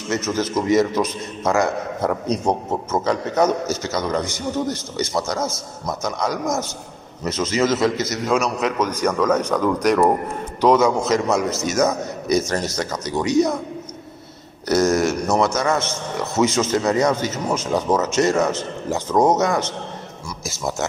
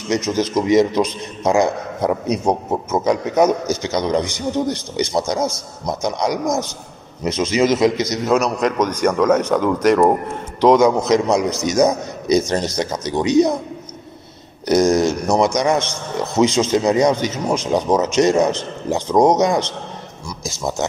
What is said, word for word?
hechos descubiertos para, para provocar el pecado, es pecado gravísimo todo esto, es matarás, matan almas. Nuestro Señor dijo, el que se fija en una mujer codiciándola es adúltero. Toda mujer mal vestida entra en esta categoría. Eh, no matarás, juicios temerarios, dijimos, las borracheras, las drogas, es matar.